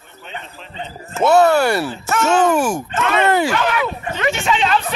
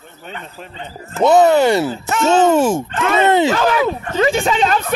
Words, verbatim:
One, two, three.